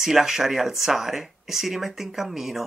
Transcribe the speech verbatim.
si lascia rialzare e si rimette in cammino.